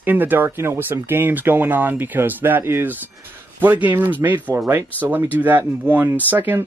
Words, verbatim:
in the dark, you know, with some games going on, because that is what a game room's made for, right? So let me do that in one second.